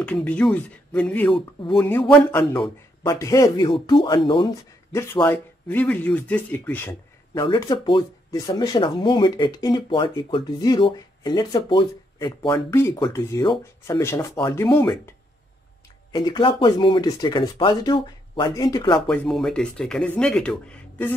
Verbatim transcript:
can be used when we have only one unknown. But here we have two unknowns. That's why we will use this equation. Now let's suppose the summation of moment at any point equal to zero, and let's suppose at point B equal to zero, summation of all the moment. And the clockwise movement is taken as positive, while the anti-clockwise movement is taken as negative. This is